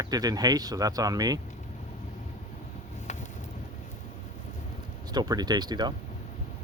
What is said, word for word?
Acted in haste, so that's on me. Still pretty tasty though.